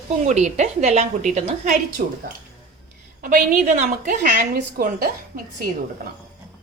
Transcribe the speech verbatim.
ഉപ്പും കൂടിയിട്ട് ഇതെല്ലാം കൂട്ടിയിട്ടൊന്ന് അരിച്ചു കൊടുക്കാം. അപ്പോൾ ഇനി ഇത് നമുക്ക് ഹാൻഡ് വിസ്ക് കൊണ്ട് മിക്സ് ചെയ്ത് കൊടുക്കണം.